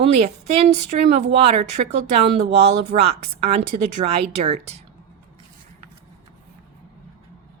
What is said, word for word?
Only a thin stream of water trickled down the wall of rocks onto the dry dirt.